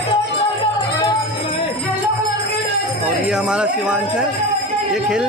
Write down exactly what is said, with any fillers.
और ये हमारा शिवांश है, ये खेल